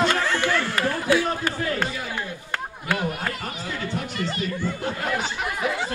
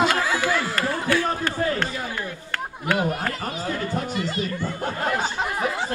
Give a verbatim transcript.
Don't take off your face. Yo, I, I'm scared to touch this thing.